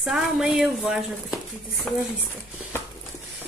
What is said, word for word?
Самое важное, какие-то сложности.